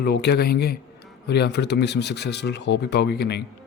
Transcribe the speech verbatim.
लोग क्या कहेंगे और या फिर तुम इसमें सक्सेसफुल हो भी पाओगे कि नहीं।